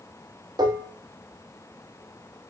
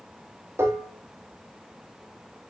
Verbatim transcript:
(no speech)